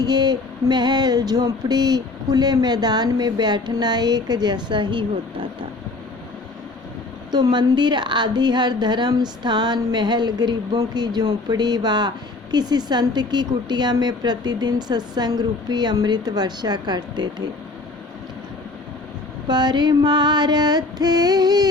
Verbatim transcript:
ये महल, झोंपड़ी, खुले मैदान में बैठना एक जैसा ही होता था। तो मंदिर आदि हर धर्म स्थान, महल, गरीबों की झोंपड़ी व किसी संत की कुटिया में प्रतिदिन सत्संग रूपी अमृत वर्षा करते थे। परमार्थ